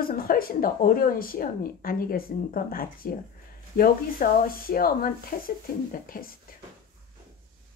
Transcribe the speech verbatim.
그것은 훨씬 더 어려운 시험이 아니겠습니까? 맞지요? 여기서 시험은 테스트입니다. 테스트.